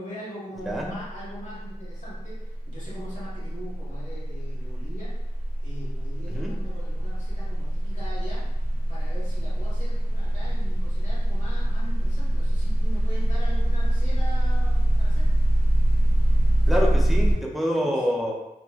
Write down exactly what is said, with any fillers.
ve algo, como más, algo más interesante. Yo sé cómo se llama que dibujo, como es de, de Bolivia, eh, podría uh-huh. ir con alguna receta como típica de allá para ver si la puedo hacer acá y cocinar algo más, más interesante. No sé si tú me puedes dar alguna receta para hacer. Claro que sí, te puedo